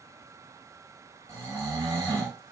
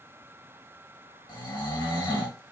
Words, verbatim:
(no speech)